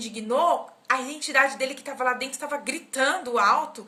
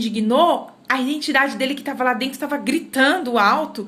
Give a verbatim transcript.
indignou, a identidade dele que estava lá dentro estava gritando alto